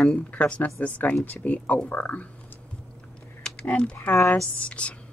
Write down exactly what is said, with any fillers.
and Christmas is going to be over and past.